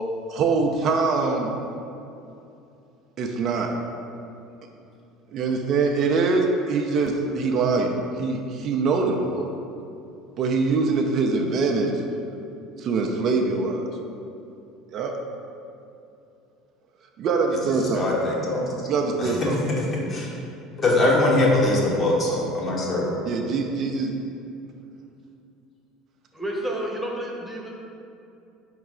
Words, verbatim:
whole time it's not. You understand? It is. He just he lying. He he know the Lord, but he using it to his advantage to enslave your lives. Yeah. You gotta understand something. You gotta understand something. Because everyone here believes the book, so I'm not sure. Yeah, Jesus. Wait, so you don't believe?